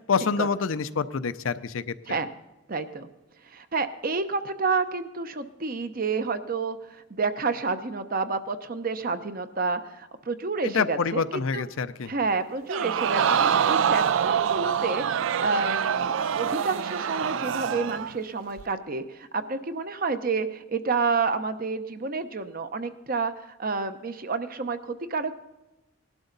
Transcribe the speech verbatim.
ঠিক পছন্দ মতো কথা। জিনিসপত্র দেখছে আরকি সেক্ষেত্রে। হ্যাঁ, তাই তো। হ্যাঁ, এই কথাটা কিন্তু সত্যি যে হয়তো দেখার স্বাধীনতা বা পছন্দের স্বাধীনতা প্রচুর এটা এসে গেছে। পরিবর্তন কিন্তু হয়ে গেছে আরকি। হ্যাঁ, প্রচুর এসে গেছে। কিন্তু এই প্ল্যাটফর্মগুলোতে আম অধিকাংশ সময় যেভাবে মানুষের সময় কাটে, আপনার কি মনে হয় যে এটা আমাদের জীবনের জন্য অনেকটা আ বেশি অনেক সময় ক্ষতিকারক